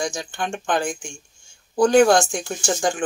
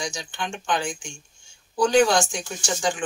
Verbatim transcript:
ਜਾਂ ਠੰਡ ਪਾਲੇ ਤੇ ਉਹਲੇ ਵਾਸਤੇ ਕੋਈ ਚੱਦਰ